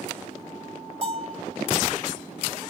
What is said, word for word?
(no speech)